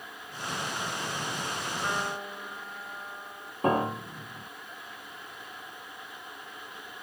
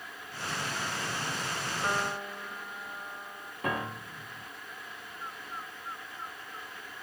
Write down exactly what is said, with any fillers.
(no speech)